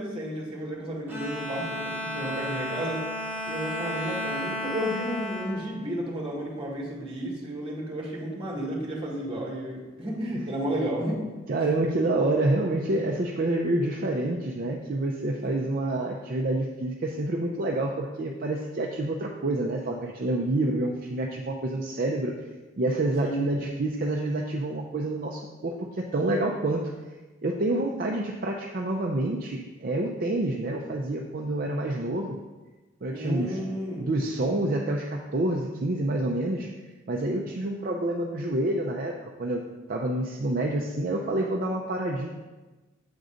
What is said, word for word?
recente, assim, fazer com os amigos meus do parque, que é perto da minha casa, e eu falei, eu vi um, um gibi da Turma da Mônica uma vez sobre isso, e eu lembro que eu achei muito maneiro, eu queria fazer igual, e era mó legal. Caramba, que da hora. Realmente, essas coisas meio diferentes, né? Que você faz uma atividade física é sempre muito legal, porque parece que ativa outra coisa, né? Sei lá, quando a gente lê um livro, vê um filme, ativa uma coisa no cérebro. E essas Sim. atividades físicas, às vezes, ativam uma coisa no nosso corpo que é tão legal quanto. Eu tenho vontade de praticar novamente é, o tênis, né? Eu fazia quando eu era mais novo, quando eu tinha uns Hum, dos onze até os catorze, quinze mais ou menos. Mas aí eu tive um problema no joelho na época, quando eu estava no ensino médio assim, aí eu falei, vou dar uma paradinha.